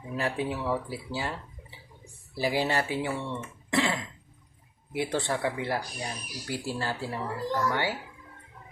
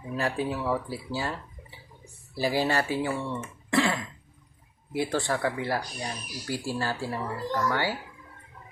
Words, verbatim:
Tingnan natin yung outlet nya. Ilagay natin yung dito sa kabila. Yan. Ipitin natin ang kamay.